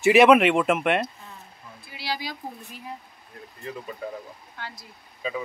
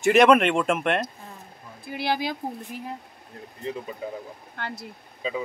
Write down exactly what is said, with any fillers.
चिड़िया बन रही बॉटम पे। चिड़िया भी है, फूल भी है। ये दुपट्टा लगा। हाँ जी।